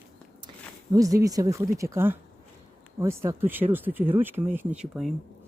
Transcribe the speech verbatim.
Ось дивіться, виходить, яка ось так. Тут ще ростуть огірочки, ми їх не чіпаємо.